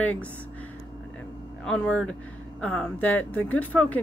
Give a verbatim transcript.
Onward, um, that the good folk in